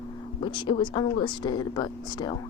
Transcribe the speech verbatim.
which it was unlisted, but still.